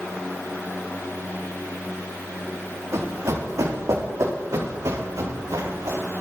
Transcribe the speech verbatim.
(no speech)